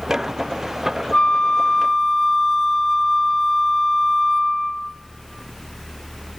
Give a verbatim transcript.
(no speech)